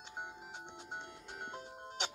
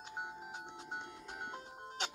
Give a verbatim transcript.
(no speech)